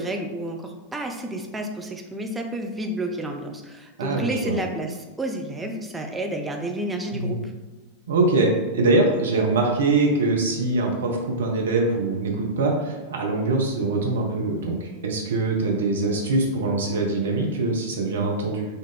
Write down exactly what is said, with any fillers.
règles ou encore pas assez d'espace pour s'exprimer, ça peut vite bloquer l'ambiance. Donc Ah, je laisser de la vois. place aux élèves, ça aide à garder l'énergie du groupe. OK. Et d'ailleurs, j'ai remarqué que si un prof coupe un élève ou n'écoute pas, ah, l'ambiance retombe un peu. Donc, est-ce que tu as des astuces pour relancer la dynamique, heu, si ça devient tendu?